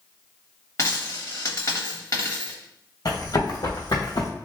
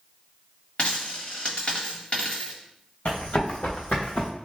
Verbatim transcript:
(no speech)